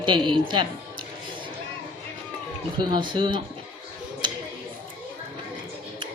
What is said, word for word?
แกงเองแซ่บนี่คือเขาซื้อเนาะ